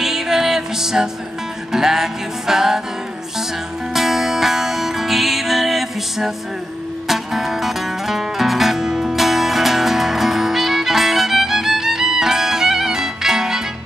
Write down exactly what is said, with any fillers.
Even if you suffer like your father's son, even if you suffer.